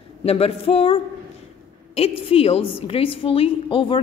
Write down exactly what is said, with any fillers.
Number four, it feels gracefully over